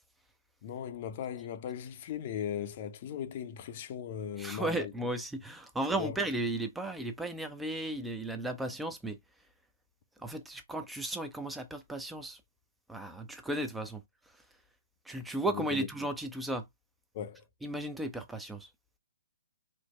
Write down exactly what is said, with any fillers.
Non, il m'a pas, il m'a pas giflé, mais euh, ça a toujours été une pression euh, Ouais, normale, moi quoi. aussi. En vrai, Tu mon vois? père, il est, il est pas, il est pas énervé, il, est- il a de la patience, mais en fait, quand tu sens il commence à perdre patience, bah, tu le connais de toute façon. Tu, tu vois Je le comment il est connais. tout gentil, tout ça. Ouais. Imagine-toi, il perd patience.